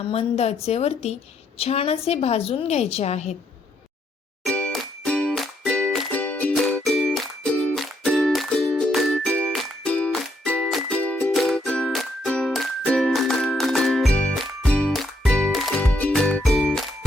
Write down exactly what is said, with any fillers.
मंद आचेवरती छान असे भाजून घ्यायचे आहेत।